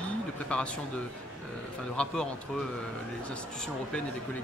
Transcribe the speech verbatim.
de préparation de, euh, enfin, de rapport entre euh, les institutions européennes et les collectivités.